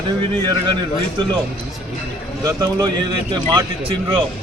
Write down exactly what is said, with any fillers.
విని ఎరగని రీతిలో గతంలో ఏదైతే మాట ఇచ్చిండ్రో